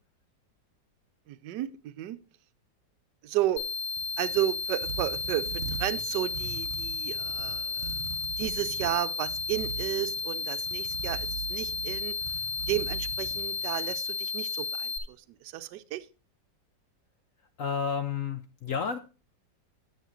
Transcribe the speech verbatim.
Mhm, mhm. So, also ver ver ver vertrennst so die die, äh dieses Jahr, was in ist und das nächste Jahr ist es nicht in. Dementsprechend, da lässt du dich nicht so beeinflussen. Ist das richtig? Ähm, ja